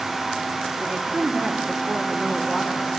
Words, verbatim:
So I cleaned it up before the little water